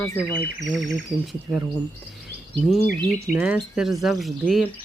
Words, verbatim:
Називають великим четвергом. Мій дід Нестер завжди